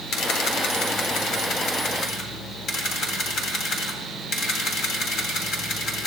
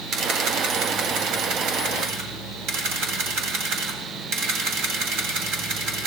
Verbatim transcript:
(no speech)